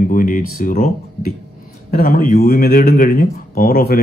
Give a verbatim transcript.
point eight zero D. Now, we use U V method. Power of